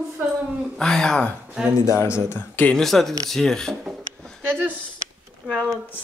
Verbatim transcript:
Film. Ah ja, en die daar zetten. Oké, okay, nu staat hij dus hier. Dit is wel het